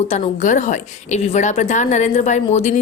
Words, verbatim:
પોતાનું ઘર હોય એવી વડાપ્રધાન નરેન્દ્રભાઈ મોદીની